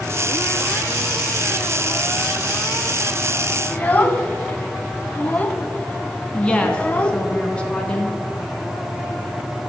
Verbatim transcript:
Yes, so we're responding.